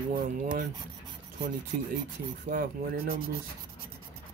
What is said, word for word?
one one, twenty-two, eighteen, five winning numbers.